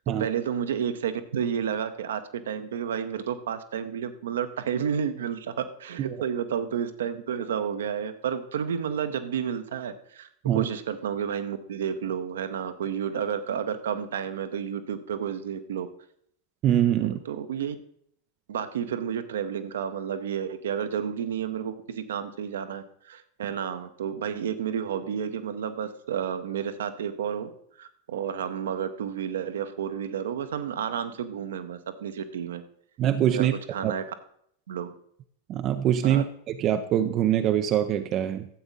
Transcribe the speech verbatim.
तो हाँ। पहले तो मुझे एक सेकंड तो ये लगा कि आज के टाइम पे कि भाई मेरे को पास टाइम के लिए मतलब टाइम ही नहीं मिलता। सही बताऊं तो इस टाइम तो ऐसा हो गया है, पर फिर भी मतलब जब भी मिलता है तो हाँ। कोशिश करता हूँ कि भाई मूवी देख लो, है ना, कोई यूट्यूब अगर अगर कम टाइम है तो यूट्यूब पे कुछ देख लो। हम्म। तो यही। बाकी फिर मुझे ट्रेवलिंग का मतलब ये है कि अगर जरूरी नहीं है मेरे को किसी काम से ही जाना है है ना, तो भाई एक मेरी हॉबी है कि मतलब बस अ, मेरे साथ एक और हो, और हम अगर टू व्हीलर या फोर व्हीलर हो, बस हम आराम से घूमें बस अपनी सिटी में। मैं पूछने अगर ही कुछ वाला खाना है खा लो। था। हाँ, पूछने ही हाँ। वाला था कि आपको घूमने का भी शौक है क्या है।